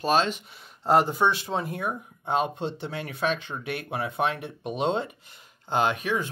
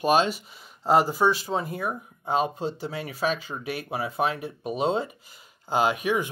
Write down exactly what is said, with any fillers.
supplies. Uh, the first one here, I'll put the manufacturer date when I find it below it. Uh, here's